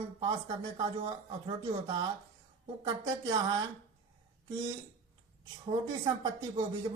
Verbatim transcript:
पास करने का जो अथॉरिटी होता है वो करते क्या है कि छोटी संपत्ति को भी